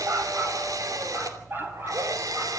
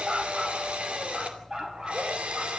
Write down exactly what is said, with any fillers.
(no speech)